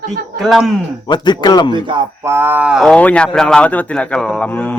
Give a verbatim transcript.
Dikelem. Wedi kelem. Wedi kapan? Oh, nyabrang laut itu wedi kelem.